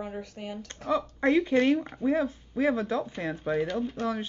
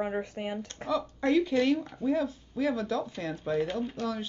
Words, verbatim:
understand. Oh, are you kidding? We have we have adult fans, buddy. They'll, they'll understand.